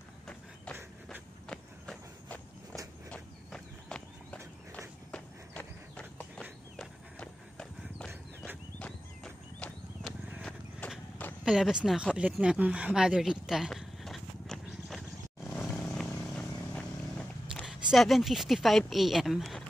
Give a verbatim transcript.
Palabas na ako ulit ng Mother Rita. seven fifty-five a m